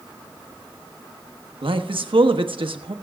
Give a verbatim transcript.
Life is full of its disappointments.